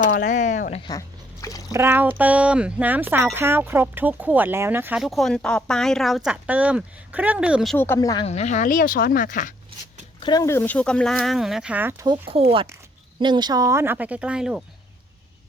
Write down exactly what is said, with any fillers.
พอแล้วนะคะเราเติมน้ำซาวข้าวครบทุกขวดแล้วนะคะทุกคนต่อไปเราจะเติมเครื่องดื่มชูกำลังนะคะเลี่ยวช้อนมาค่ะเครื่องดื่มชูกำลังนะคะทุกขวดหนึ่งช้อนเอาไปใกล้ๆลูก